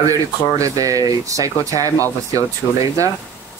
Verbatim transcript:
We recorded the cycle time of a C O two laser.